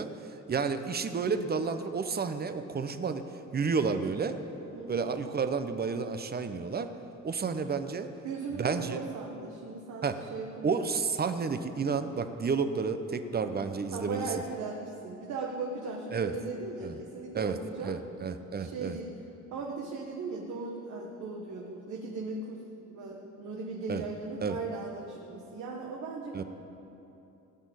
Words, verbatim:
Yani işi böyle bir dallandırıyor. O sahne, o konuşma, hani yürüyorlar böyle. Böyle yukarıdan bir bayırdan aşağı iniyorlar. O sahne bence, bence he, o sahnedeki inan, bak diyalogları tekrar bence izlemelisin. Bir daha bir bakacağım. Şimdi evet. Evet. Evet. Evet. Evet. Evet. Şey, evet. Ama bir de şey dedim ya, Doğu, Doğu diyordum. Zeki Demirkubuz'la Nuri Bilge Ceylan'ın evet. Aynı anlaşılması. Yani o bence evet.